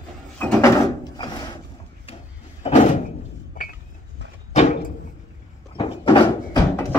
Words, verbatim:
(no speech)